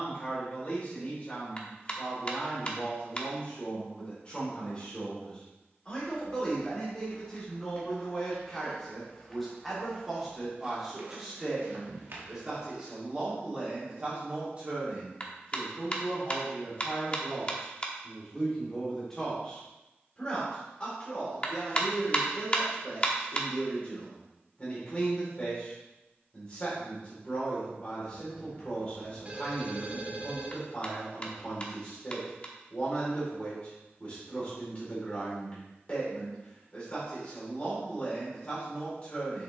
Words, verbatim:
carried a valise in each hand, while behind him walked a longshoreman with a trunk on his shoulders. I don't believe anything that is noble in the way of character was ever fostered by such a statement as that it's a long lane that has no turning. They had come to a halt near a pile of rocks and was looking over the tops. Perhaps, after all, the idea is ill expressed in the original. Then he cleaned the fish and set them to broil by the simple process of hanging them in front of the fire on a pointed stick, one end of which was thrust into the ground. Statement as that it's a long lane that has no turning.